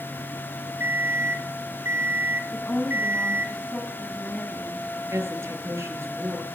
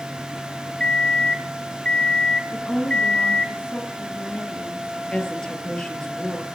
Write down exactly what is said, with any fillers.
It only belongs to such as the Canadians. As interpretations work.